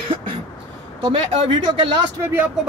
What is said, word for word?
तो मैं वीडियो के लास्ट में भी आपको